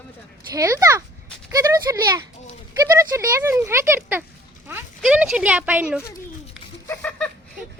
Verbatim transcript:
ਛੇਲਦਾ ਕਿਧਰੋਂ ਛੱਲਿਆ ਕਿਧਰੋਂ ਛੱਲਿਆ ਹੈ ਕਿਰਤ ਕਿਧਰੋਂ ਛੱਲਿਆ ਆਪਾਂ ਇਹਨੂੰ